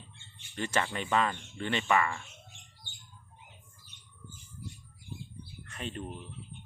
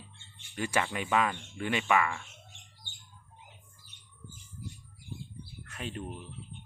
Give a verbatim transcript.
หรือจากในบ้านหรือในป่าให้ดู